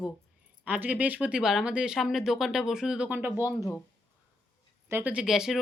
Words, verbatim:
আজকে বৃহস্পতিবার, আমাদের সামনের দোকানটা ওষুধের দোকানটা বন্ধ, তো একটা যে গ্যাসের